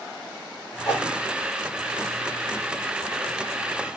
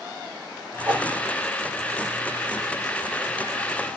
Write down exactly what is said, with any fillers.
(no speech)